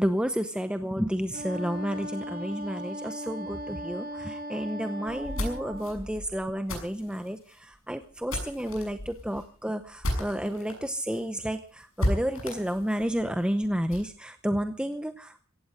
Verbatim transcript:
The words you said about these uh, love marriage and arranged marriage are so good to hear. And uh, my view about this love and arranged marriage, I first thing I would like to talk, uh, uh, I would like to say is like uh, whether it is love marriage or arranged marriage, the one thing